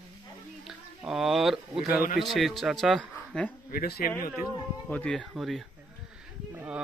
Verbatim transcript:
और उधर पीछे चाचा है, वीडियो सेव नहीं होती, होती है हो रही है।